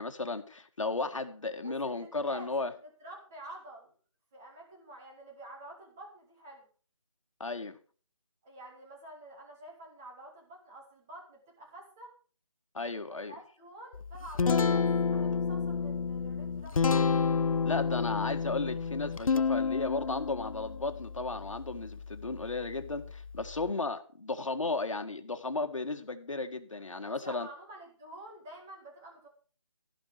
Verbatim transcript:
مثلا لو واحد بس منهم ان انت قرر ان هو بتربي عضل في اماكن معينه، اللي بعضلات البطن دي حلو. ايوه يعني مثلا انا شايفه ان عضلات البطن، اصل البطن بتبقى خاسه ايوه ما ايوه فيهاش دهون، فيها عضلات بس. انا نفسي اوصل لل- للرينج ده خالص. لا ده انا عايز اقول لك في ناس بشوفها اللي هي برضه عندهم عضلات بطن طبعا وعندهم نسبة الدهون قليلة جدا، بس هم ضخماء، يعني ضخماء بنسبة كبيرة جدا، يعني بصي، هو مثلا عموما الدهون دايما بتبقى